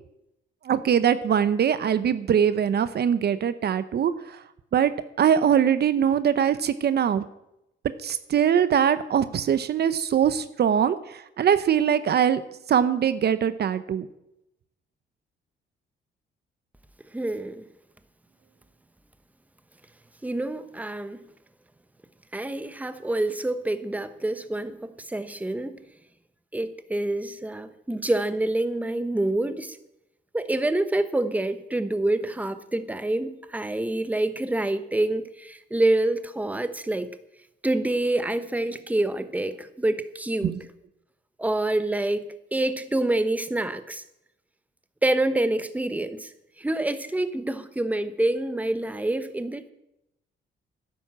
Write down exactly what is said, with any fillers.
Okay, that one day I'll be brave enough and get a tattoo, but I already know that I'll chicken out. But still, that obsession is so strong, and I feel like I'll someday get a tattoo. You know, um, I have also picked up this one obsession. It is uh, journaling my moods. But even if I forget to do it half the time, I like writing little thoughts like, today I felt chaotic but cute, or like, ate too many snacks. ten on ten experience. You know, it's like documenting my life in the